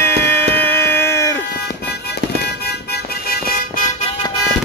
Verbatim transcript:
(no speech)